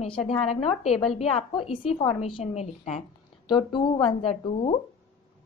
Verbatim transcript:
हमेशा ध्यान रखना, और टेबल भी आपको इसी फॉर्मेशन में लिखना है। तो टू वन ज़ा टू,